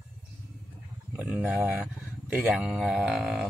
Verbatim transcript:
Mình uh, tuy rằng uh,